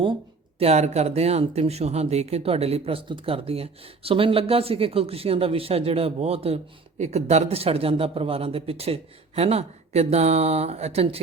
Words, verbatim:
ਤਿਆਰ ਕਰਦੇ ਹਾਂ, ਅੰਤਿਮ ਛੋਹਾਂ ਦੇ ਕੇ ਤੁਹਾਡੇ ਲਈ ਪ੍ਰਸਤੁਤ ਕਰਦੀ ਹਾਂ। ਸੋ ਮੈਨੂੰ ਲੱਗਾ ਸੀ ਕਿ ਖੁਦਕੁਸ਼ੀਆਂ ਦਾ ਵਿਸ਼ਾ ਜਿਹੜਾ ਬਹੁਤ ਇੱਕ ਦਰਦ ਛੱਡ ਜਾਂਦਾ ਪਰਿਵਾਰਾਂ ਦੇ ਪਿੱਛੇ, ਹੈ ਨਾ, ਕਿੱਦਾਂ ਅਚਨਚੇਤ